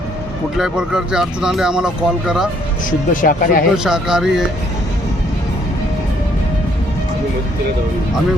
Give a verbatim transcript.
कुठल्याही प्रकारची अडचण आली आम्हाला कॉल करा. शुद्ध शाकाहारी शुद्ध शाकाहारी आहे आम्ही.